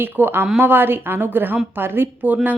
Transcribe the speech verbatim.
మీకు అమ్మవారి అనుగ్రహం పరిపూర్ణంగా